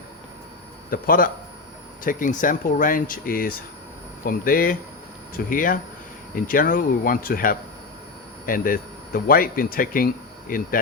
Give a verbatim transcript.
The product taking sample range is from there to here. In general, we want to have, and the, the weight been taken in that